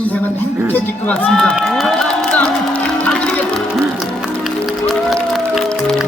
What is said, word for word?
인생은 행복해질 것 같습니다. 감사합니다. 다 드리겠습니다.